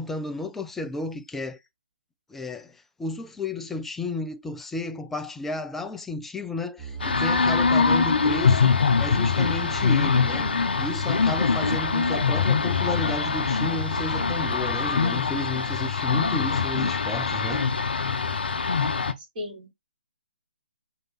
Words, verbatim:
Voltando no torcedor que quer é, usufruir do seu time, ele torcer, compartilhar, dar um incentivo, né? E quem acaba pagando o preço é justamente ele, né? E isso acaba fazendo com que a própria popularidade do time não seja tão boa, né, Juliana? Infelizmente existe muito isso nos esportes, né? Sim.